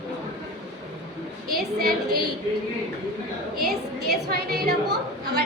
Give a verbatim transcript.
S and eight, S S হয় না এরকম, আবার